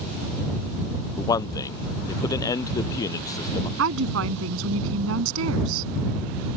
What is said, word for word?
For one thing, they put an end to the peonage system. How'd you find things when you came downstairs?